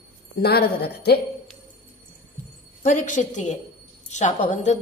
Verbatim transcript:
ನಾರದರ ಕಥೆ. ಪರೀಕ್ಷಿತ್ತಿಗೆ ಶಾಪ ಬಂದದ್ದು.